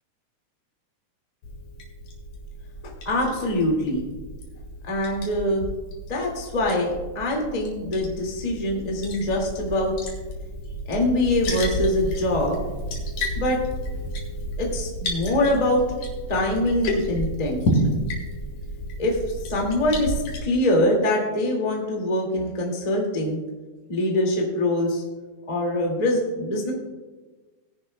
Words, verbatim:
Absolutely. And uh, that's why I think the decision isn't just about M B A versus a job, but it's more about timing and intent. If someone is clear that they want to work in consulting, leadership roles, or uh, bus- business